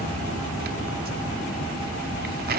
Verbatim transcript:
(no speech)